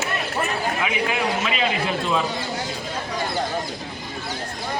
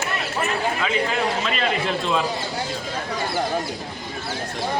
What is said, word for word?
மரியாதை செலுத்துவார்.